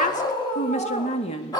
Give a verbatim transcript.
Ask who Mister Mannion.